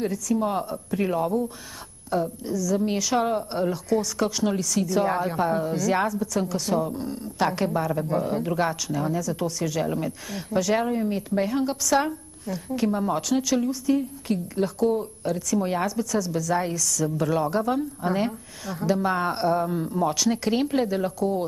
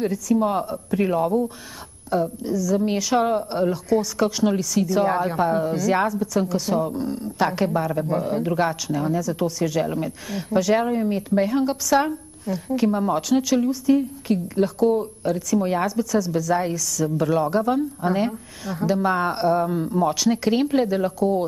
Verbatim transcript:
Recimo pri lovu zameša lahko s kakšno lisico ali pa z jazbecem, ki so take barve drugačne, zato si je želel imeti. Pa želel je imeti majhnega psa, ki ima močne čeljusti, ki lahko recimo jazbeca zbeza iz brloga ven, da ima močne kremplje, da lahko